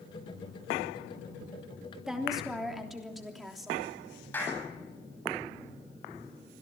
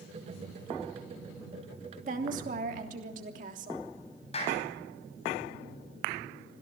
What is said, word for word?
Then the squire entered into the castle.